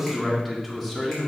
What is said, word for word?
directed to a certain